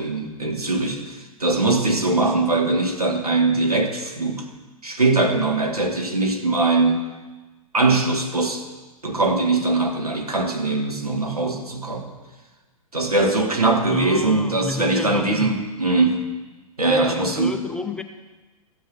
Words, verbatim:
in, in Zürich. Das musste ich so machen, weil wenn ich dann einen Direktflug später genommen hätte, hätte ich nicht meinen Anschlussbus bekommen, den ich dann habe in Alicante nehmen müssen, um nach Hause zu kommen. Das wäre so knapp gewesen, dass wenn ich dann diesen... Mh, ja, ja, ich musste...